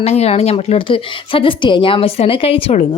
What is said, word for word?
ആണെങ്കിലാണ് ഞാൻ മറ്റുള്ളവർക്ക് സജസ്റ്റ് ചെയ്യാം, ഞാൻ വെച്ചാണ് കഴിച്ചോളുന്നത്.